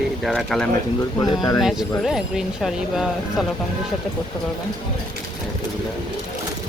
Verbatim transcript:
যারা colour matching করে তারা ম্যাচ করে গ্রিন শাড়ি বা সালোয়ার কামিজের সাথে পরতে পারবেন। এগুলো